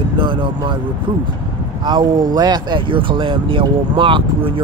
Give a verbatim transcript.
none of my reproof. I will laugh at your calamity. I will mock when your